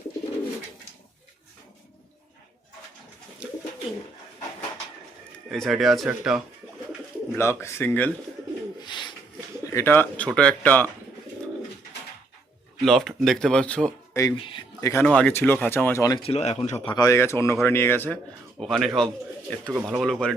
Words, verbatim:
এই সাইডে আছে একটা ব্ল্যাক সিঙ্গেল, এটা ছোট একটা লফট দেখতে পাচ্ছ। এই এখানেও আগে ছিল খাঁচা মাছ অনেক ছিল, এখন সব ফাঁকা হয়ে গেছে, অন্য ঘরে নিয়ে গেছে। ওখানে সব এর থেকে ভালো ভালো কোয়ালিটি